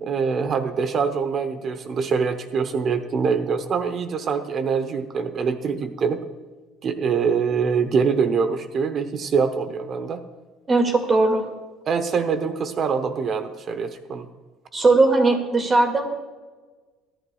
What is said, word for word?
Ee, hadi deşarj olmaya gidiyorsun, dışarıya çıkıyorsun, bir etkinliğe gidiyorsun ama iyice sanki enerji yüklenip, elektrik yüklenip ge- e, geri dönüyormuş gibi bir hissiyat oluyor bende. Evet, çok doğru. En sevmediğim kısmı herhalde bu, yani dışarıya çıkmanın. Soru hani dışarıda mı